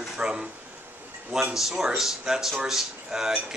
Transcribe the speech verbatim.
from one source, that source uh,